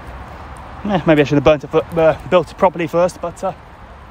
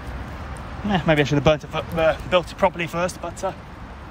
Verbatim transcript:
Yeah, maybe I should have burnt it, uh, built it properly first, but uh,